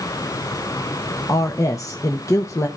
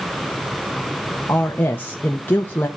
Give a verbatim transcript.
R S in Guilt